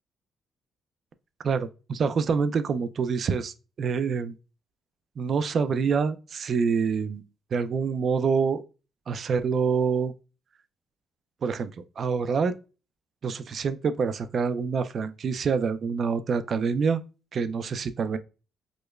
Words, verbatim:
Claro, o sea, justamente como tú dices, eh, no sabría si de algún modo hacerlo, por ejemplo, ahorrar lo suficiente para sacar alguna franquicia de alguna otra academia, que no sé si tal vez